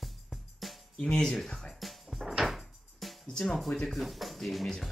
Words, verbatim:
イメージより高い。いちまん超えてくっていうイメージが